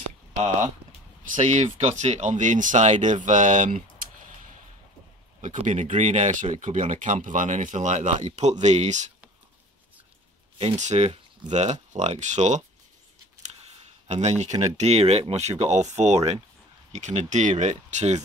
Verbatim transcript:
are, say you've got it on the inside of, um, it could be in a greenhouse or it could be on a camper van, anything like that. You put these into there, like so, and then you can adhere it, once you've got all four in, you can adhere it to